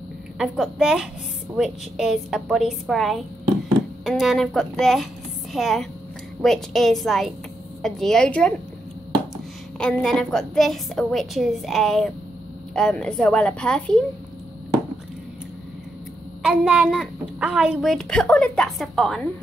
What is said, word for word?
I've got this, which is a body spray, and then I've got this here, which is like a deodorant, and then I've got this, which is a um, Zoella perfume. And then I would put all of that stuff on.